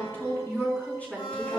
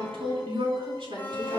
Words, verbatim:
told your coach that